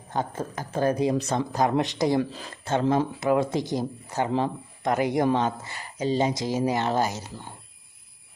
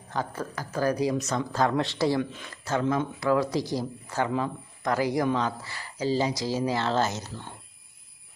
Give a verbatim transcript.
അത്ര അത്രയധികം സം ധർമ്മിഷ്ഠയും ധർമ്മം പ്രവർത്തിക്കുകയും ധർമ്മം പറയുകയും മാ എല്ലാം ചെയ്യുന്നയാളായിരുന്നു.